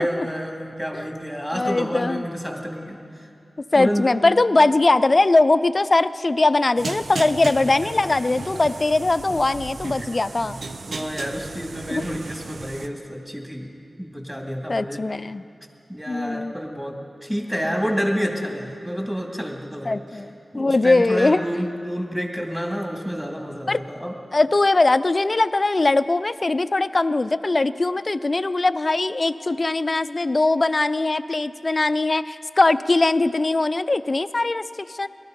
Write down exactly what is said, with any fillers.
क्या भाई क्या आज तो दोपहर में मेरे साथ तक सच में। पर तू बच गया था, पता है लोगों की तो सर चुटिया बना देते थे, पकड़ के रबर बैंड नहीं लगा देते। तू बच, तेरे साथ तो हुआ नहीं है, तू बच गया था। हां यार उस चीज में मेरी थोड़ी किस्मत है, अच्छी थी, बचा दिया था सच में यार। पर बहुत ठीक था यार, वो डर भी अच्छा था, मेरे को तो अच्छा लगता था मुझे। रूल ब्रेक करना ना उसमें ज्यादा मजा आता था। अब तू ये बता, तुझे नहीं लगता था लड़कों में फिर भी थोड़े कम रूल थे, पर लड़कियों में तो इतने रूल है भाई। एक चुटिया नहीं बना सकते, दो बनानी है, प्लेट्स बनानी है, स्कर्ट की लेंथ इतनी होनी होती, इतनी सारी रेस्ट्रिक्शन।